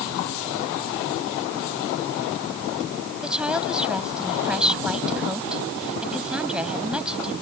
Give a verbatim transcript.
The child was dressed in a fresh white coat, and Cassandra had much ado